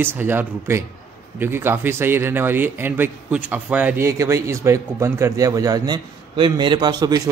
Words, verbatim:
बीस हज़ार रुपये, जो कि काफ़ी सही रहने वाली है। एंड भाई कुछ अफवाह आ रही है कि भाई इस बाइक को बंद कर दिया बजाज ने, तो भाई मेरे पास तो भी